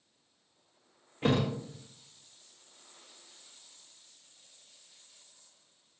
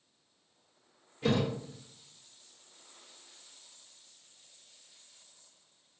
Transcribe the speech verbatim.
(no speech)